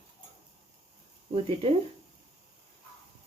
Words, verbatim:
ஊற்றிட்டு